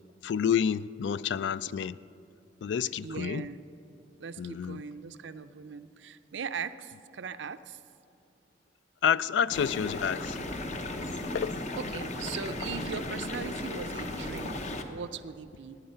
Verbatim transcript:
following nonchalant men. So let's keep going. Yeah. Let's keep going. Those kind of women. May I ask? Can I ask? Ask ask what you want to ask. Okay, so if your personality was a drink, what would it be?